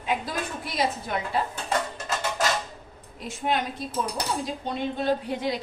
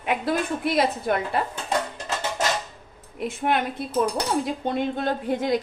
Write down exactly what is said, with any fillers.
একদমই শুকিয়ে গেছে জলটা। এই সময় আমি কি করব, আমি যে পনিরগুলো ভেজে